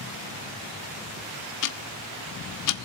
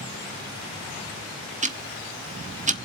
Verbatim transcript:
(no speech)